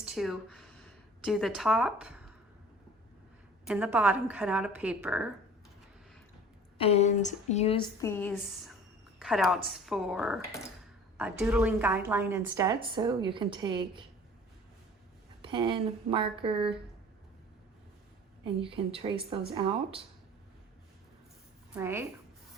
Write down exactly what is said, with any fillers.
to do the top and the bottom cut out of paper and use these cutouts for a doodling guideline instead. So you can take a pen, marker, and you can trace those out, right?